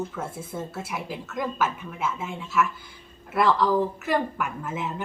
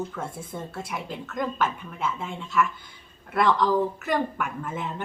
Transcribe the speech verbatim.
Food Processor ก็ใช้เป็นเครื่องปั่นธรรมดาได้นะคะเราเอาเครื่องปั่นมาแล้ว